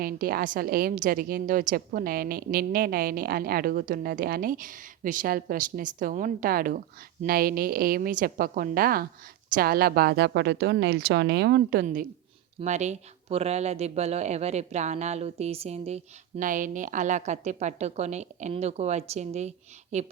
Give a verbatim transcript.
ఏంటి అసలు ఏం జరిగిందో చెప్పు నయని, నిన్నే నయని అని అడుగుతున్నది అని విశాల్ ప్రశ్నిస్తూ ఉంటాడు. నయని ఏమీ చెప్పకుండా చాలా బాధపడుతూ నిల్చొని ఉంటుంది. మరి పుర్రెల దిబ్బలో ఎవరి ప్రాణాలు తీసింది? నయని అలా కత్తి పట్టుకొని ఎందుకు వచ్చింది?